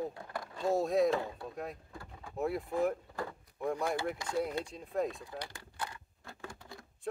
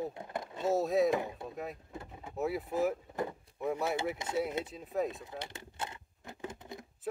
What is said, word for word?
whole head off, okay? Or your foot, or it might ricochet and hit you in the face, okay?